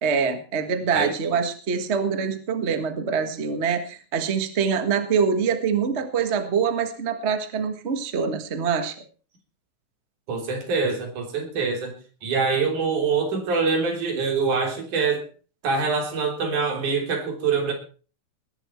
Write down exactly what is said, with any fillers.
É, é verdade. Eu acho que esse é um grande problema do Brasil, né? A gente tem, a- na teoria, tem muita coisa boa, mas que na prática não funciona, você não acha? Com certeza, com certeza. E aí um, um outro problema de, eu acho que é tá relacionado também a, meio que a cultura